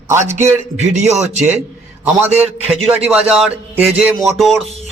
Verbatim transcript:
আজকের ভিডিও হচ্ছে আমাদের খেজুরাটি বাজার এজে মোটরস